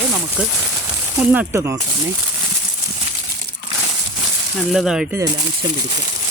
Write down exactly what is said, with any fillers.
നമുക്ക് ഒന്നിട്ട് നോക്കാമേ. നല്ലതായിട്ട് ജലാംശം പിടിക്കും.